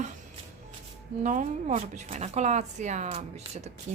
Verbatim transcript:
no może być fajna kolacja, wyjście do kina.